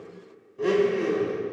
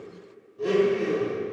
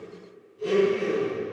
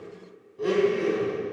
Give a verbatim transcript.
(no speech)